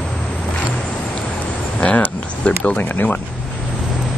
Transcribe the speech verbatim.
And they're building a new one.